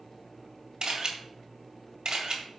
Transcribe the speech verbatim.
(no speech)